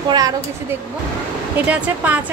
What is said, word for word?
পরে আরও কিছু দেখবো। এটা আছে পাঁচ